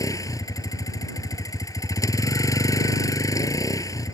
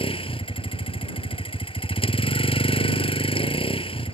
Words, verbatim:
(no speech)